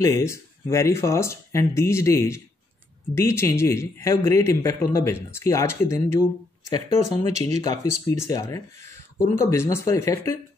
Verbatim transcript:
place very fast and these days these changes have great impact on the business. कि आज के दिन जो फैक्टर्स उनमें चेंजेस काफ़ी स्पीड से आ रहे हैं और उनका बिजनेस पर इफेक्ट